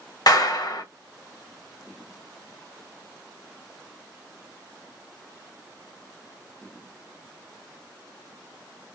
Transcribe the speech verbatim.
(no speech)